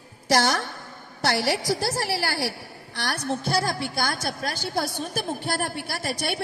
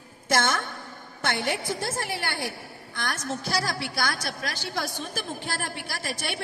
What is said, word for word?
त्या पायलट सुद्धा झालेल्या आहेत. आज मुख्याध्यापिका चपराशीपासून ते मुख्याध्यापिका त्याच्याही